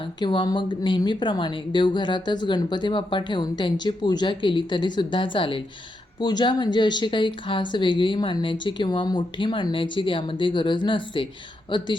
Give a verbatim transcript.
किंवा मग नेहमीप्रमाणे देवघरातच गणपती बाप्पा ठेवून त्यांची पूजा केली तरीसुद्धा चालेल. पूजा म्हणजे अशी काही खास वेगळी मांडण्याची किंवा मोठी मांडण्याची त्यामध्ये गरज नसते. अतिशय